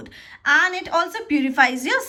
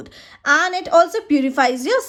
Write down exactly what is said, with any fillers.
and it also purifies your